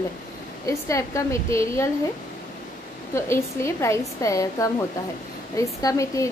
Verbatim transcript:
इस टाइप का मटेरियल है तो इसलिए प्राइस कम होता है। इसका मटेरियल